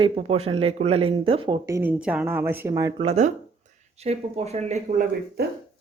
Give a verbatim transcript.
Shape പോർഷനിലേക്കുള്ള length fourteen ഇഞ്ചാണ് ആവശ്യമായിട്ടുള്ളത്. Shape പോർഷനിലേക്കുള്ള width